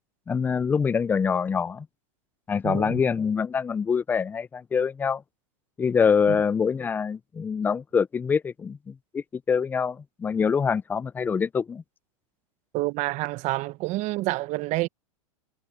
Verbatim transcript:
Ăn à, lúc mình đang nhỏ nhỏ nhỏ á, hàng xóm láng giềng vẫn đang còn vui vẻ hay sang chơi với nhau. Bây giờ à, mỗi nhà đóng cửa kín mít thì cũng ít đi chơi với nhau, mà nhiều lúc hàng xóm mà thay đổi liên tục nữa. Ừ, mà hàng xóm cũng dạo gần đây